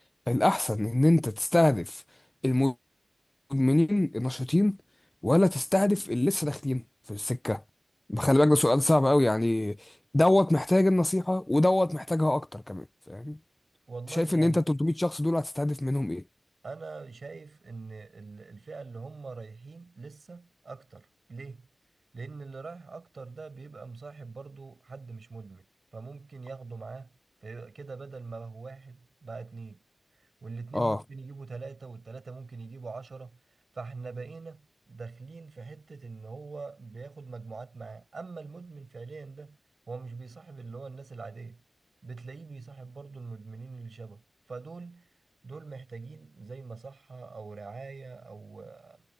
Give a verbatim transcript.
الأحسن إن أنت تستهدف المدمنين النشيطين، ولا تستهدف اللي لسه داخلين في السكة؟ بخلي بالك ده سؤال صعب أوي يعني. دوت محتاج النصيحة، ودوت محتاجها أكتر كمان، فاهم؟ والله شايف إن أنت يعني تلتمية شخص دول هتستهدف منهم إيه؟ انا شايف ان ال- الفئة اللي هم رايحين لسه اكتر. ليه؟ لان اللي رايح اكتر ده بيبقى مصاحب برضو حد مش مدمن، فممكن ياخده معاه، فيبقى كده بدل ما هو واحد بقى اتنين، والاتنين آه. ممكن يجيبوا تلاتة، والتلاتة ممكن يجيبوا عشرة. فاحنا بقينا داخلين في حتة ان هو بياخد مجموعات معاه. اما المدمن فعليا ده هو مش بيصاحب اللي هو الناس العادية، بتلاقيه بيصاحب برضو المدمنين اللي شبه. فدول دول محتاجين زي مصحة او رعاية او